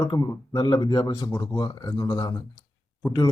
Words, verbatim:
എല്ലാവർക്കും നല്ല വിദ്യാഭ്യാസം കൊടുക്കുക എന്നുള്ളതാണ് കുട്ടികൾ